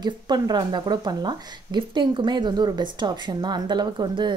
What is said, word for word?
Gift பண்ணுறா இருந்தால் கூட பண்ணலாம். கிஃப்டிங்க்குமே இது வந்து ஒரு பெஸ்ட் ஆப்ஷன் தான். அந்தளவுக்கு வந்து